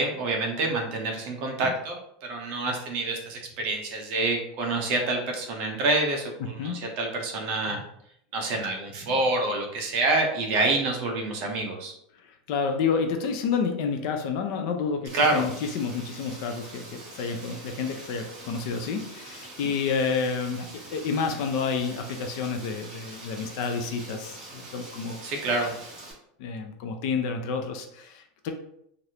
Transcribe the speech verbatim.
obviamente mantenerse en contacto, pero no has tenido estas experiencias de conocí a tal persona en redes o Ujú. conocí a tal persona, no sé, en algún foro o lo que sea, y de ahí nos volvimos amigos. Claro, digo, y te estoy diciendo en mi en mi caso, ¿no? No no dudo que existan Claro, muchísimos, muchísimos casos que que se hayan cono de gente que se haya conocido así. Y, eh, y y más cuando hay aplicaciones de de de amistad y citas, como como, sí, claro. eh, como Tinder, entre otros.